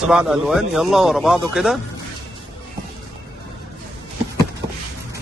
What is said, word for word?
بقى على الالوان، يلا ورا بعضه كده.